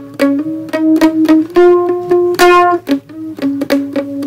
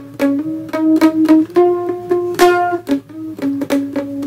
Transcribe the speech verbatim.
(no speech)